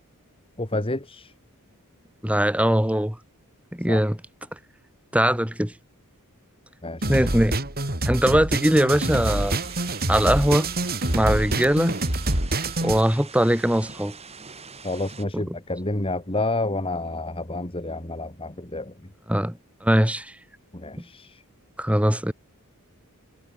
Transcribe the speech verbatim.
وفازيتش. لا اه هو صح. جامد. تعادل كده. اتنين ماشي. اتنين. انت بقى تجيلي يا باشا على القهوة مع الرجالة، وهحط عليك انا واصحابي. خلاص ماشي، يبقى كلمني قبلها وانا هبقى انزل يا عم العب معاك اللعبة دي. آه. ماشي. ماشي. خلاص.